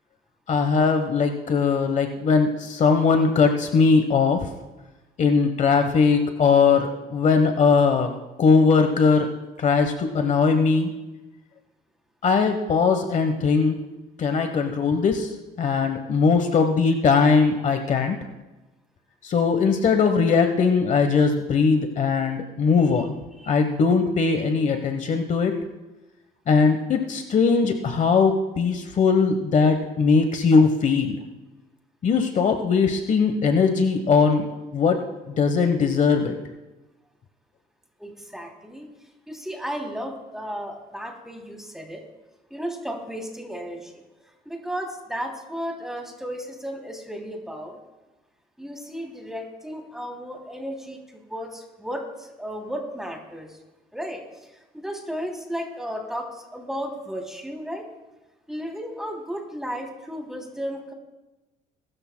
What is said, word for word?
I have like uh, like when someone cuts me off in traffic, or when a coworker tries to annoy me, I pause and think, can I control this? And most of the time I can't. So instead of reacting, I just breathe and move on. I don't pay any attention to it. And it's strange how peaceful that makes you feel. You stop wasting energy on what doesn't deserve it. Exactly. You see, I love uh, that way you said it. You know, stop wasting energy. Because that's what uh, Stoicism is really about. You see, directing our energy towards what, uh, what matters, right? The Stoics like uh, talks about virtue, right? Living a good life through wisdom,